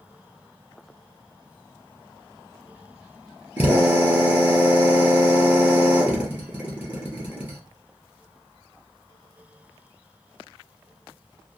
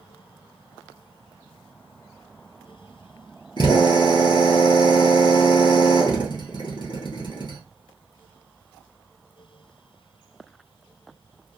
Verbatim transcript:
(no speech)